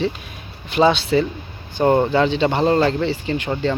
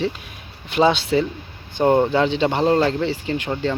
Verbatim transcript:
Flash sell. So যার যেটা ভালো লাগবে স্ক্রিনশট দিয়ে